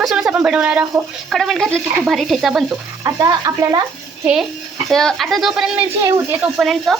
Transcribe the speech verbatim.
पासूनच आपण बनवणार आहोत. खडा मीठ घातलं की खूप भारी ठेचा बनतो. आता आपल्याला हे आता जोपर्यंत मिरची हे होते तोपर्यंत